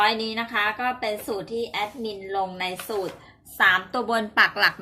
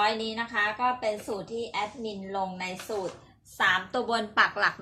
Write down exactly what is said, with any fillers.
ร้อยนี้นะคะก็เป็นสูตรที่แอดมินลงในสูตรสามตัวบนปักหลัก